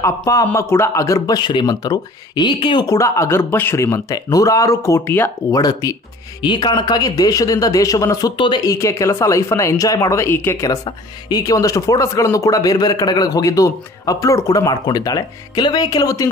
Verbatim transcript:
ಅಪ್ಪ ಅಮ್ಮ ಕೂಡ ಅಗರ್ಭ ಶ್ರೀಮಂತರು, ಈಕೆಯೂ ಕೂಡ ಅಗರ್ಭ ಶ್ರೀಮಂತೆ, ನೂರಾರು ಕೋಟಿಯ ಒಡತಿ. ಈ ಕಾರಣಕ್ಕಾಗಿ ದೇಶದಿಂದ ದೇಶವನ್ನು ಸುತ್ತೋದೆ ಈಕೆಯ ಕೆಲಸ, ಲೈಫನ್ನು ಎಂಜಾಯ್ ಮಾಡೋದೇ ಈಕೆಯ ಕೆಲಸ. ಈಕೆ ಒಂದಷ್ಟು ಫೋಟೋಸ್ಗಳನ್ನು ಕೂಡ ಬೇರೆ ಬೇರೆ ಕಡೆಗಳಿಗೆ ಹೋಗಿದ್ದು ಅಪ್ಲೋಡ್ ಕೂಡ ಮಾಡ್ಕೊಂಡಿದ್ದಾಳೆ. ಕೆಲವೇ ಕೆಲವು ತಿಂಗಳು